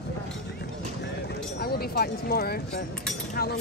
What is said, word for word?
I will be fighting tomorrow, but how long?